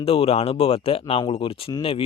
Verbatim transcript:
இந்த ஒரு அனுபவத்தை நான் உங்களுக்கு ஒரு சின்ன